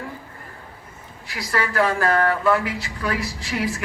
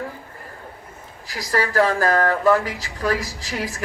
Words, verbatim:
She served on the Long Beach Police Chief's